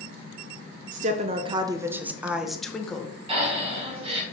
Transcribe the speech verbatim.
Stepan Arkadyevitch's eyes twinkled.